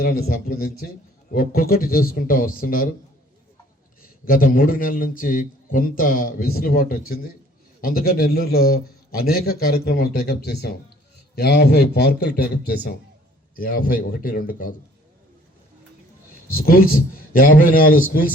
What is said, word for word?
సంప్రదించి ఒక్కొక్కటి చేసుకుంటూ వస్తున్నారు. గత మూడు నెలల నుంచి కొంత వెసులుబాటు వచ్చింది. అందుకని నెల్లూరులో అనేక కార్యక్రమాలు టేకప్ చేసాం. యాభై పార్కులు టేకప్ చేసాం. యాభై ఒకటి రెండు కాదు స్కూల్స్ యాభై నాలుగు స్కూల్స్